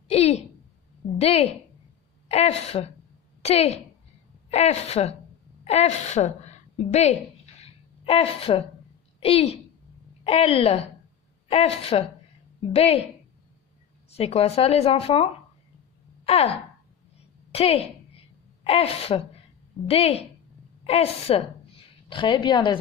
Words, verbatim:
I, D, F, T, F, F, B, F, I, L, F, B. C'est quoi ça les enfants? A, T, F, D, S. Très bien les enfants.